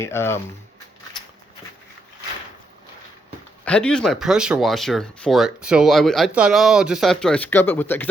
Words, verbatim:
Um, I had to use my pressure washer for it, so I would I thought, oh, just after I scrub it with that.